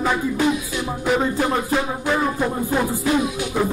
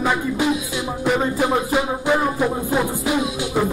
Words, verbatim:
Nike boots. Every time I turn around, police want to snoop.